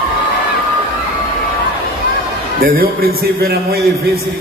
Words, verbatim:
Desde un principio era muy difícil